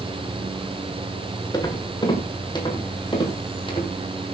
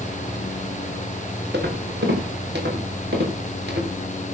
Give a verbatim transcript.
(no speech)